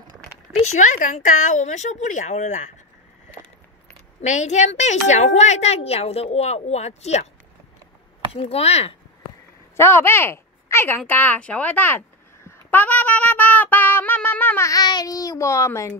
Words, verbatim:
你喜欢尴尬，我们受不了了啦！每天被小坏蛋咬的哇哇叫，什么啊？小宝贝，爱尴尬，小坏蛋，爸爸爸爸爸爸，妈妈妈妈爱你，我们。